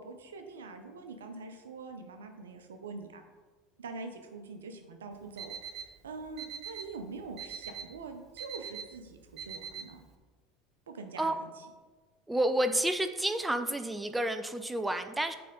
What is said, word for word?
不确定啊，如果你刚才说你妈妈可能也说过你啊，大家一起出去你就喜欢到处走，嗯，那你有没有想过就是自己出去玩儿呢？不跟家人一哦，起？我我其实经常自己一个人出去玩，但是